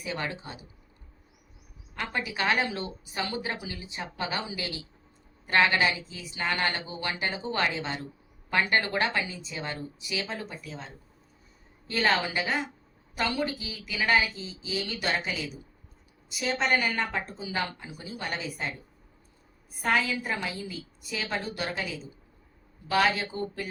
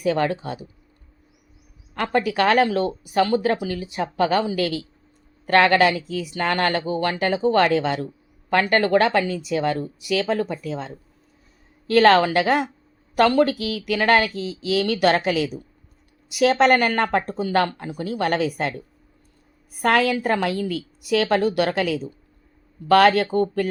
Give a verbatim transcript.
చేసేవాడు కాదు. అప్పటి కాలంలో సముద్రపు నీళ్లు చప్పగా ఉండేవి. త్రాగడానికి, స్నానాలకు, వంటలకు వాడేవారు. పంటలు కూడా పండించేవారు, చేపలు పట్టేవారు. ఇలా ఉండగా తమ్ముడికి తినడానికి ఏమీ దొరకలేదు. చేపలనన్నా పట్టుకుందాం అనుకుని వల వేశాడు. సాయంత్రం అయింది, చేపలు దొరకలేదు. భార్యకు పిల్ల